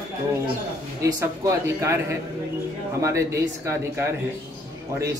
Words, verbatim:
तो ये सबको अधिकार है, हमारे देश का अधिकार है और ये